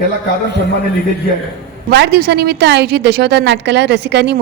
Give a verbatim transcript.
त्याला कारण सन्मान्य निलेश जी आहे. वाढदिवसानिमित्त आयोजित दशावतार नाटकाला रसिकांनी